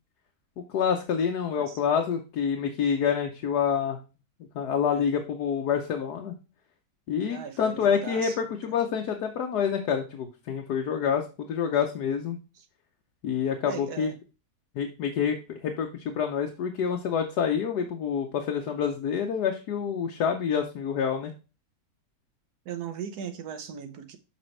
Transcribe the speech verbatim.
O clássico ali, não, é o clássico que meio que garantiu a, a La Liga pro Barcelona. E Ah, foi um tanto é que jogaço. repercutiu bastante até pra nós, né, cara? Tipo, sim, foi um jogaço, puta jogaço mesmo. E É, acabou que é, re- meio que re- repercutiu pra nós porque o Ancelotti saiu, veio pro, pra seleção brasileira. Eu acho que o Xabi já assumiu o Real, né? eu não vi quem é que vai assumir, porque